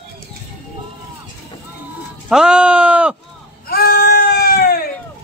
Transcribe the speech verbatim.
Oh!